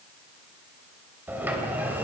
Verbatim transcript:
(no speech)